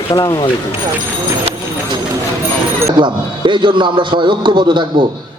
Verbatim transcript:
আসসালামু আলাইকুম। এই জন্য আমরা সবাই ঐক্যবদ্ধ থাকবো।